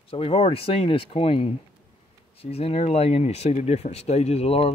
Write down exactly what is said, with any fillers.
So we've already seen this queen. She's in there laying. You see the different stages of larvae.